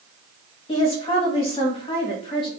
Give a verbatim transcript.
He has probably some private prejudices.